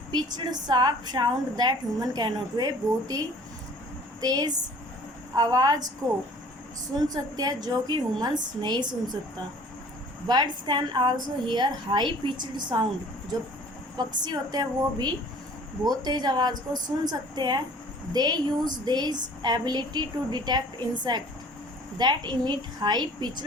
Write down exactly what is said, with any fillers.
Pitched sharp sound that human cannot, वे बहुत ही तेज़ आवाज़ को सुन सकते हैं जो कि ह्यूमंस नहीं सुन सकता। Birds can also here high pitched sound, जो पक्षी होते हैं वो भी बहुत तेज़ आवाज़ को सुन सकते हैं। दे use this ability to detect insect that emit high pitched